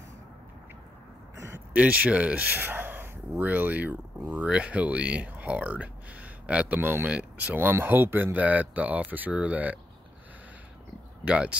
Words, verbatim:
it's just really, really hard at the moment. So I'm hoping that the officer that got